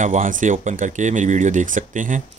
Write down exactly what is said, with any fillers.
वहाँ से ओपन करके मेरी वीडियो देख सकते हैं।